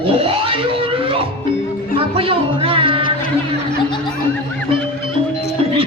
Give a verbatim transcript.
Hayır. Apa yung